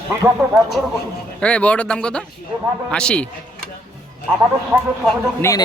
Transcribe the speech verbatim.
বড়টার দাম কত? আশি। নিয়ে